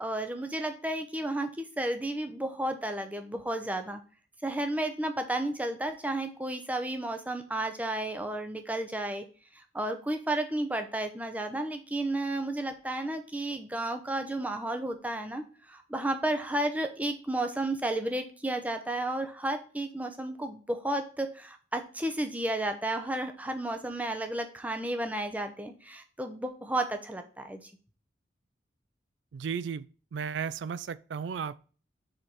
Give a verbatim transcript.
और मुझे लगता है कि वहाँ की सर्दी भी बहुत अलग है, बहुत ज़्यादा। शहर में इतना पता नहीं चलता, चाहे कोई-सा भी मौसम आ जाए और निकल जाए और कोई फ़र्क नहीं पड़ता इतना ज़्यादा। लेकिन अ, मुझे लगता है ना कि गाँव का जो माहौल होता है ना, वहाँ पर हर एक मौसम सेलिब्रेट किया जाता है और हर एक मौसम को बहुत अच्छे से जिया जाता है। हर हर मौसम में अलग-अलग खाने बनाए जाते हैं, तो बहुत अच्छा लगता है। जी। जी, जी, मैं समझ सकता हूँ आप